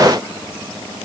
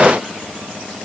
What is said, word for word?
(no speech)